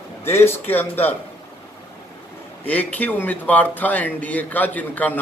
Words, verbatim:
देश के अंदर एक ही उम्मीदवार था एनडीए का, जिनका